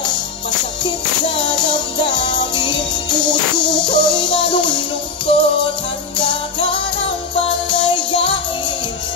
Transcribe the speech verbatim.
masakit sa damdamin. Puso ko'y nalulungkot, handa ka ng palayain.